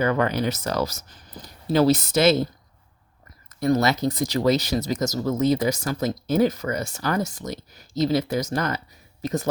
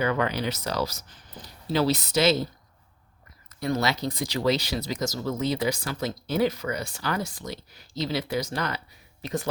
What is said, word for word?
care of our inner selves. You know, we stay in lacking situations because we believe there's something in it for us, honestly, even if there's not. Because